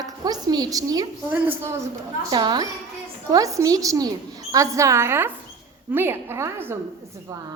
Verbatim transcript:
Космічні. Половину слова забрала. Так, космічні. А зараз ми разом з вами